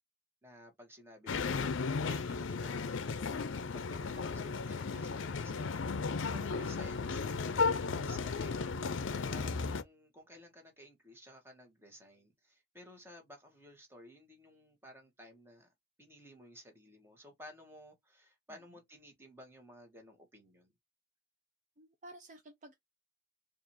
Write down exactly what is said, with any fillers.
Na 'pag sinabi ko na kung kung kailan ka nagka-increase tsaka ka nag-resign. Pero sa back of your story, yun din yung parang time na pinili mo yung sarili mo. So paano mo paano mo Mm. tinitimbang yung mga gano'ng opinyon? Para sa'kin 'pag